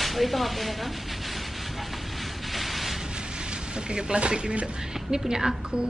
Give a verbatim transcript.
Oh itu nggak punya kan? Oke, plastik ini dong. Ini punya aku.